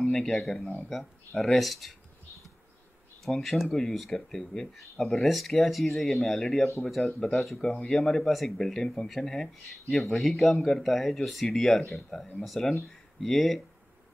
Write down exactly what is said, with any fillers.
हमने क्या करना होगा, रेस्ट फंक्शन को यूज़ करते हुए। अब रेस्ट क्या चीज़ है ये मैं ऑलरेडी आपको बता बता चुका हूँ। ये हमारे पास एक बिल्ट इन फंक्शन है, ये वही काम करता है जो सी डी आर करता है। मसलन ये